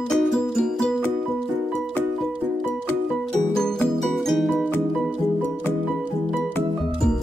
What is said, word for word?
(no speech)